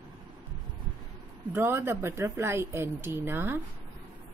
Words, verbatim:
Draw the butterfly antenna